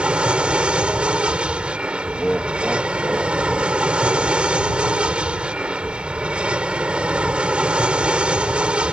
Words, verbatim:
(no speech)